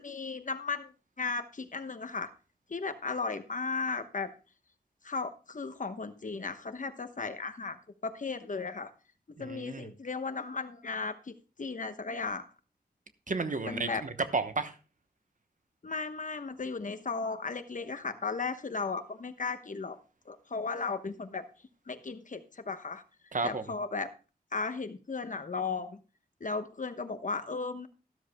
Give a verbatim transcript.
มีน้ำมันงาพริกอันหนึ่งอะค่ะที่แบบอร่อยมากแบบเขาคือของคนจีนนะเขาแทบจะใส่อาหารทุกประเภทเลยอะค่ะมันอืจะมีสิ่งที่มเรียกว่าน้ำมันงาพริกจีนอะไรสักอย่างที่มันอยู่ในเหมือนแบบเหมือนกระป๋องปะไม่ไม่มันจะอยู่ในซองอันเล็กๆอะค่ะตอนแรกคือเราอะก็ไม่กล้ากินหรอกเพราะว่าเราเป็นคนแบบไม่กินเผ็ดใช่ปะคะครับแต่ผมพอแบบอาเห็นเพื่อนอะลองแล้วเพื่อนก็บอกว่าเออ